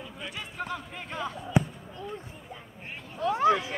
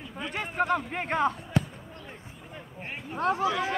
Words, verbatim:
dwudziestka tam biega!